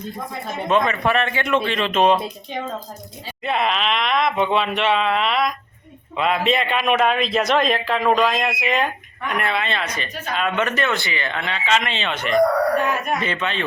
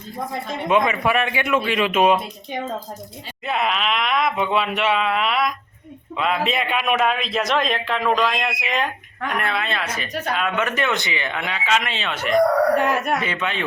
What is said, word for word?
બપોર ફરાર કેટલું કર્યું તું? હા ભગવાન જો વાહ બે કાનુડા આવી ગયા છો. એક કાનુડો અહીંયા છે અને અહીંયા છે. આ બરદેવ છે અને આ કાનૈયો છે. બે ભાઈઓ.